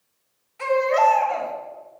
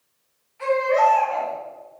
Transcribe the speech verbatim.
(no speech)